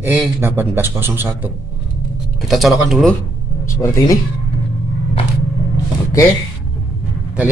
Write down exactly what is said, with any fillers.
E delapan belas nol satu. Kita colokkan dulu seperti ini. Oke.